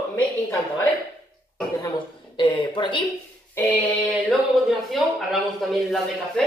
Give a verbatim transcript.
Me encanta, ¿vale? Dejamos eh, por aquí. Eh, luego a continuación hablamos también las de café.